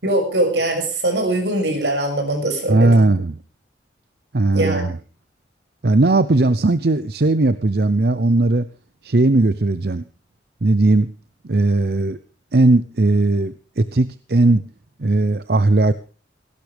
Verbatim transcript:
Yok yok, yani sana uygun değiller anlamında söyledim. Ha, Yani ha. Ya ne yapacağım? Sanki şey mi yapacağım ya? Onları şeye mi götüreceğim? Ne diyeyim? Ee, en e, etik, en e, ahlak